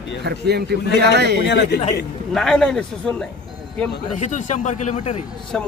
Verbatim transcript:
PMT पुण्याला नाही नाही सुसून नाही पीएमटी इथून शंभर किलोमीटर आहे.